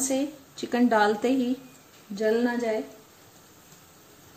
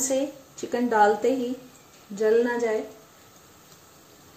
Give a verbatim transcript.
से चिकन डालते ही जल ना जाए।